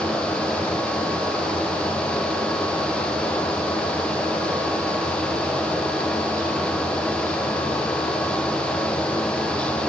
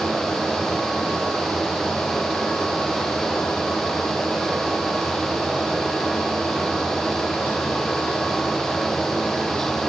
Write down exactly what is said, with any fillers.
(no speech)